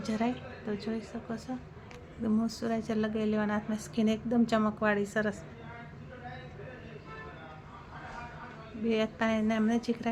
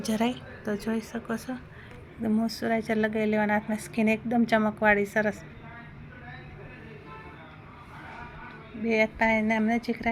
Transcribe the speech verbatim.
જરાય તો જોઈ શકો છો એકદમ મોઇશ્ચરાઇઝર લગાવી લેવાના હાથમાં, સ્કિન એકદમ ચમકવાળી સરસ. બે હાથ પાસે એમને ચીકરા